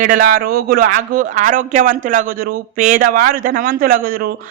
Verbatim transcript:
ఎడల రోగులు ఆగు ఆరోగ్యవంతులగుదురు, పేదవారు ధనవంతులగుదురు.